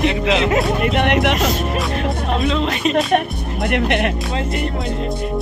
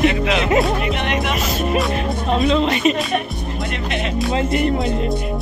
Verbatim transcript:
एकदम एकदम एकदम हम लोग मजे में मजे ही मजे।